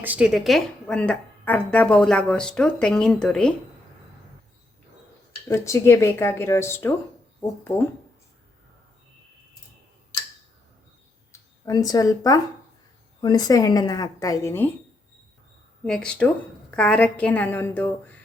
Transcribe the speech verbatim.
Next ಇದಕ್ಕೆ ಒಂದು ಅರ್ಧ ಬೌಲ್ ಆಗೋಷ್ಟು ತೆಂಗಿನ ತುರಿ, ರುಚಿಗೆ ಬೇಕಾಗಿರೋಷ್ಟು ಉಪ್ಪು, ಒಂದು ಸ್ವಲ್ಪ ಹುಣಸೆ ಹಣ್ಣನ್ನು ಹಾಕ್ತಾಯಿದ್ದೀನಿ. ನೆಕ್ಸ್ಟು ಖಾರಕ್ಕೆ ನಾನೊಂದು